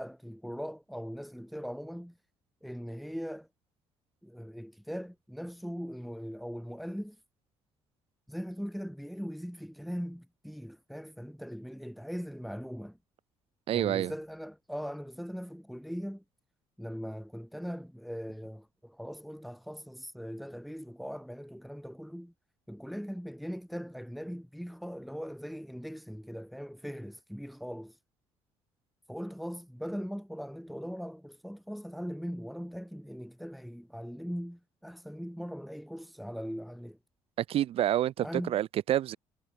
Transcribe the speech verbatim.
القراء او الناس اللي بتقرا عموما ان هي الكتاب نفسه الم- او المؤلف زي ما تقول كده بيعلي ويزيد في الكلام كتير، فاهم؟ فانت بتمل، انت عايز المعلومه. يعني ايوه ايوه. بالذات انا اه انا بالذات انا في الكليه لما كنت انا آه خلاص قلت هتخصص داتابيز وقواعد بيانات والكلام ده كله. الكليه كانت مدياني كتاب اجنبي كبير خ... اللي هو زي اندكسنج كده، فاهم؟ فهرس كبير خالص. فقلت خلاص بدل ما ادخل على النت وادور على كورسات، خلاص هتعلم منه، وانا متاكد ان الكتاب هيعلمني احسن مية مره من اي كورس على ال... على النت. اكيد بقى وانت عن بتقرا الكتاب